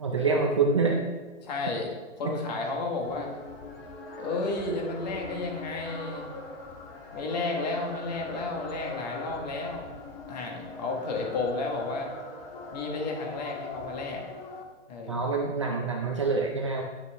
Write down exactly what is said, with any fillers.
อ๋อแต่เรียกมันพุทธนี่แหละใช่คนขายเขาก็บอกว่าเอ้ยจะมันแลกได้ยังไงไม่แลกแล้วไม่แลกแล้วแลกหลายรอบแล้วอ่าเขาเผยโปมแล้วบอกว่านี่ไม่ใช่ครั้งแรกที่เขามาแลกเอาเป็นหนังหนังมันเฉลยใช่ไหม